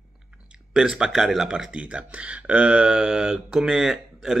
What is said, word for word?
per spaccare la partita. Uh, come